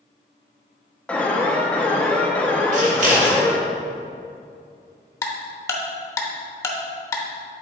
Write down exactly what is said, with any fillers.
(no speech)